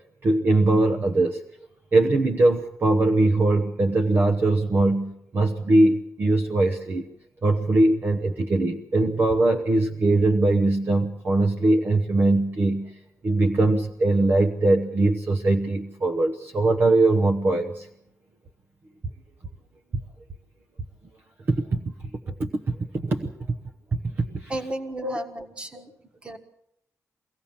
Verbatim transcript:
to empower others. Every bit of power we hold, whether large or small, must be used wisely, thoughtfully, and ethically. When power is guided by wisdom, honesty, and humanity, it becomes a light that leads society forward. So, what are your more points? I think you have mentioned it correctly.